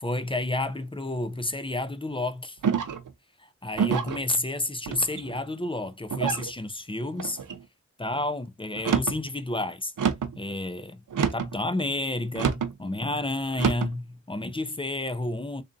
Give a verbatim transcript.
Foi que aí abre pro, pro seriado do Loki. Aí eu comecei a assistir o seriado do Loki. Eu fui assistindo os filmes, tal, é, os individuais. É, Capitão América, Homem-Aranha, Homem de Ferro, um,